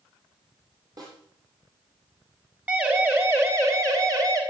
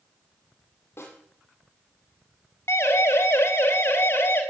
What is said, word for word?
(no speech)